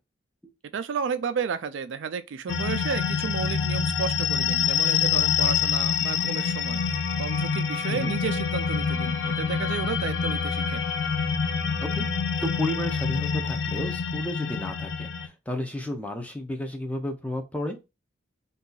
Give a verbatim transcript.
এটা আসলে অনেকভাবে রাখা যায়। দেখা যায় কিশোর বয়সে কিছু মৌলিক নিয়ম স্পষ্ট করে দিন। যেমন এই যে ধরেন পড়াশোনা বা ঘুমের সময় কম ঝুঁকির বিষয়ে হুম। নিজে সিদ্ধান্ত নিতে দিন। এতে দেখা যায় ওরা দায়িত্ব নিতে শিখে। ওকে। তো পরিবারের স্বাধীনতা থাকলেও স্কুলে যদি না থাকে, তাহলে শিশুর মানসিক বিকাশে কিভাবে প্রভাব পড়ে?